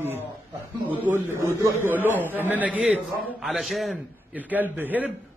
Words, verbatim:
وتقول وتروح تقول لهم ان انا جيت علشان الكلب هرب